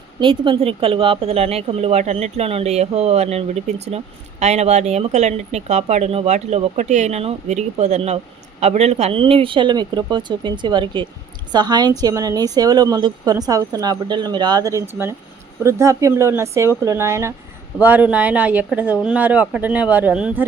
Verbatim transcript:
నీతిమంతునికి కలుగు ఆపదలు అనేకములు, వాటన్నిటిలో నుండి యెహోవా వారిని విడిపించును. ఆయన వారిని ఎముకలన్నింటినీ కాపాడును, వాటిలో ఒక్కటి అయినను విరిగిపోదన్నావు. ఆ బిడ్డలకు అన్ని విషయాల్లో మీ కృప చూపించి వారికి సహాయం చేయమని, నీ సేవలో ముందుకు కొనసాగుతున్న ఆ బిడ్డలను మీరు ఆదరించమని, వృద్ధాప్యంలో ఉన్న సేవకులు నాయన వారు నాయన ఎక్కడ ఉన్నారో అక్కడనే వారు అందరూ